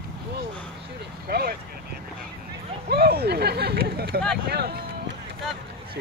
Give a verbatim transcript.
Whoa, shoot it. Throw it. Whoa! That counts. What's up?